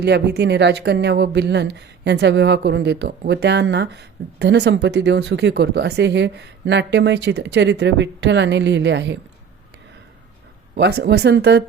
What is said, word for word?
या भीतीने राजकन्या व बिल्लन यांचा विवाह करून देतो व त्यांना धनसंपत्ती देऊन सुखी करतो, असे हे नाट्यमय चित चरित्र विठ्ठलाने लिहिले आहे. वास वसंत